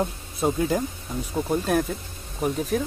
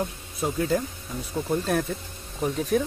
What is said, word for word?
socket है, हम इसको खोलते हैं, फिर खोल के फिर